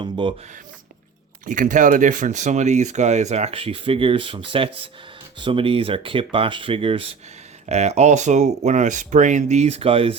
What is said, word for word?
but you can tell the difference. Some of these guys are actually figures from sets. Some of these are kit bashed figures. Uh, also, when I was spraying these guys